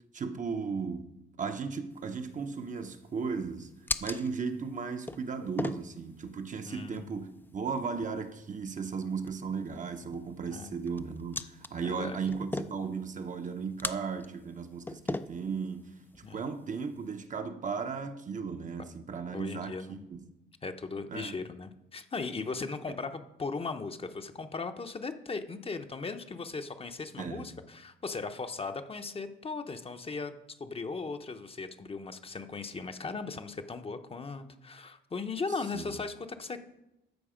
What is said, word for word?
tipo, a gente, a gente consumia as coisas, mas de um jeito mais cuidadoso, assim. Tipo, tinha esse hum. tempo, vou avaliar aqui se essas músicas são legais, se eu vou comprar esse C D ou não. Aí, aí enquanto você tá ouvindo, você vai olhando o encarte, vendo as músicas que tem. Tipo, é um tempo dedicado para aquilo, né? Assim, para analisar aquilo. É tudo é. ligeiro, né? Não, e, e você não comprava por uma música, você comprava pelo C D inteiro. Então, mesmo que você só conhecesse uma é. música, você era forçado a conhecer todas. Então, você ia descobrir outras, você ia descobrir umas que você não conhecia, mas caramba, essa música é tão boa quanto. Hoje em dia não, né? Você só escuta que você